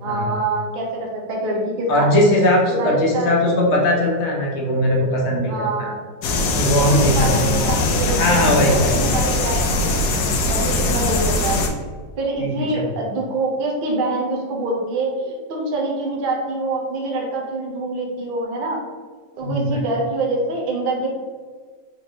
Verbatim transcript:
हाँ, कैसे कर सकता है एक लड़की के और साथ जिस हिसाब से और तुम्हारे जिस हिसाब हिसाब से से। उसको पता चलता है ना कि वो मेरे को पसंद नहीं करता, हाँ, कि वो और तुम्हारे दिखाता है। हिसाब से हाँ हाँ, वही वही। अच्छा लड़का है, ऐसे कितना हो सकता है। फिर ठीक है, चलो। इसी दुख होके उसकी बहन भी उसको बोलती है, तुम चली क्यों नहीं जाती हो, अपने लिए लड़का क्यों नहीं ढूंढ लेती हो, है ना। तो वो इसी डर की वजह से इंद्र के